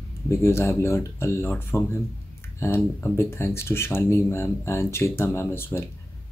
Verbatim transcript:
because I have learned a lot from him, and a big thanks to Shalini ma'am and Chetna ma'am as well.